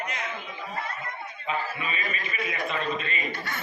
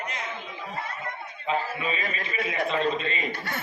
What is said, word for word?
నువ్వేం పెంచి పెట్టి చేస్తావు కుదిరి